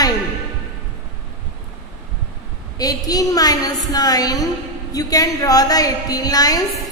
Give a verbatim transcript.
eighteen minus nine, you can draw the eighteen lines